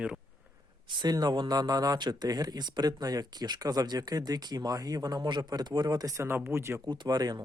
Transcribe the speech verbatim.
міру. Сильна вона, наче тигр, і спритна, як кішка. Завдяки дикій магії вона може перетворюватися на будь-яку тварину.